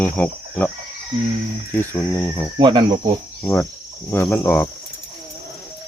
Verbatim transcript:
หกเนาะที่ศูนย์หนึ่งหกงวดนั้นบ่ปูงวดงวดมันออก